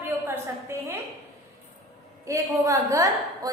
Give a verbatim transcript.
प्रयोग कर सकते हैं। एक होगा गर और